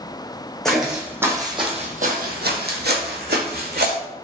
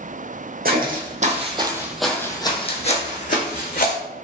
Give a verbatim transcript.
(no speech)